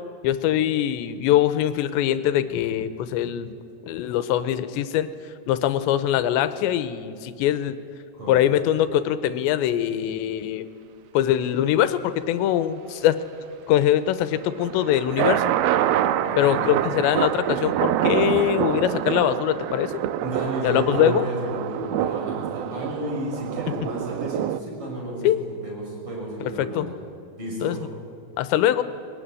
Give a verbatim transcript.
Yo estoy, yo soy un fiel creyente de que pues el, los ovnis existen, no estamos solos en la galaxia y si quieres, por ahí meto uno que otro temilla de, pues del universo, porque tengo un conocimiento hasta cierto punto del universo, pero creo que será en la otra ocasión porque voy a sacar la basura, ¿te parece? ¿Te hablamos luego? Sí, perfecto. Entonces, hasta luego.